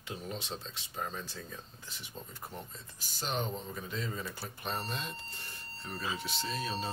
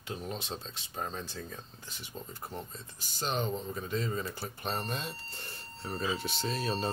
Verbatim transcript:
done lots of experimenting, and this is what we've come up with. So what we're going to do, we're going to click play on there, and we're going to just see, you'll know